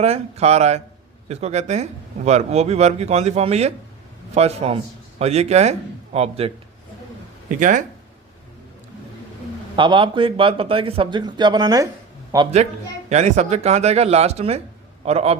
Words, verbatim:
रहा है, खा रहा है, इसको कहते हैं वर्ब। वो भी वर्ब की कौन सी फॉर्म है? ये फर्स्ट फॉर्म। और ये क्या है? ऑब्जेक्ट। ये क्या है? अब आपको एक बात पता है कि सब्जेक्ट क्या बनाना है? ऑब्जेक्ट। यानी सब्जेक्ट कहाँ जाएगा? लास्ट में, और ऑब्जेक्ट